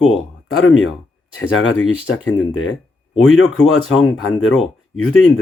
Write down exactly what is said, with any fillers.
믿고 따르며 제자가 되기 시작했는데 오히려 그와 정반대로 유대인들은